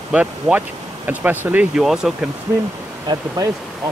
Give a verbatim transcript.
bird watch, and especially you also can swim at the base of